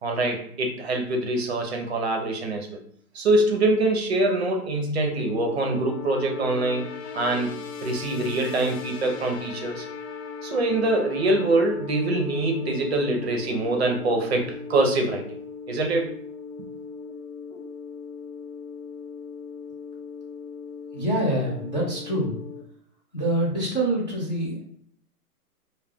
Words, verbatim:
All right, it help with research and collaboration as well. So student can share note instantly, work on group project online, and receive real time feedback from teachers. So in the real world they will need digital literacy more than perfect cursive writing, isn't it? Yeah, yeah, yeah, that's true. The digital literacy